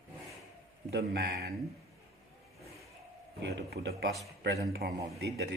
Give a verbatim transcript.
the man. You have to put the past present form of the, that is